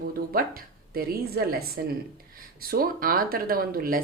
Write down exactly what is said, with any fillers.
But there is a lesson. So ಆ ಥರದ ಒಂದು ಲೆಸನ್